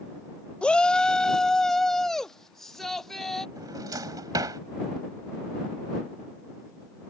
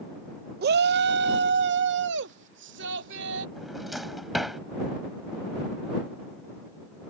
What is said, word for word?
Woo! Selfie!